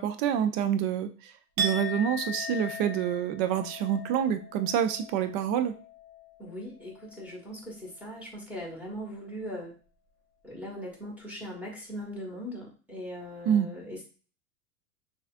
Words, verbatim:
apporter en termes de de résonance aussi, le fait de d'avoir différentes langues, comme ça aussi pour les paroles. Oui, écoute, je pense que c'est ça. Je pense qu'elle a vraiment voulu, heu, là honnêtement toucher un maximum de monde et Mmh. heu et c